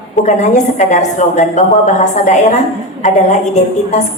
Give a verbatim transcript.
bukan hanya sekadar slogan bahwa bahasa daerah adalah identitas